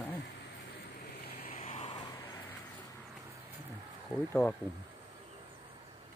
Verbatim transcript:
khối to cùng.